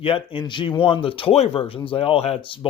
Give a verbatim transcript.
Yet in G one, the toy versions, they all had